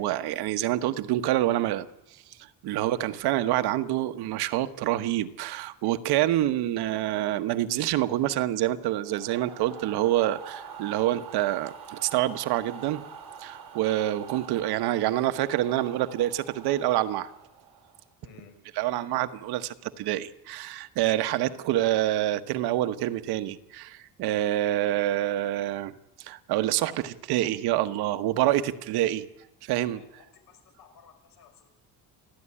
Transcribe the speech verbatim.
ويعني زي ما انت قلت بدون كلل ولا ملل، اللي هو كان فعلا الواحد عنده نشاط رهيب. وكان آه، ما بيبذلش مجهود مثلا زي ما انت زي, زي ما انت قلت، اللي هو اللي هو انت بتستوعب بسرعه جدا. و- وكنت يعني أنا- يعني انا فاكر ان انا من اولى ابتدائي لسته ابتدائي الاول على المعهد. الاول على المعهد من اولى لسته ابتدائي. آه، رحلات كل آه، ترم اول وترم تاني. آه، او صحبه ابتدائي، يا الله، وبراءه ابتدائي، فاهم.